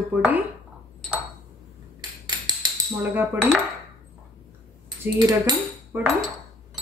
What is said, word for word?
പൊടി, മുളക് പൊടി, ജീരകം പൊടി,